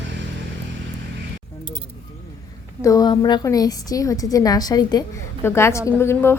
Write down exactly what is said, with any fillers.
তো আমরা এখন এসেছি হচ্ছে যে নার্সারিতে। তো গাছ কিনবো কিনবো